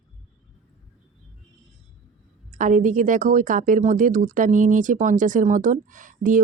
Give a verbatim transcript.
আর এদিকে দেখো ওই কাপের মধ্যে দুধটা নিয়ে নিয়েছি পঞ্চাশের মতন, দিয়ে